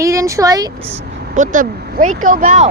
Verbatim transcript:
eight inch lights with the Graco bell.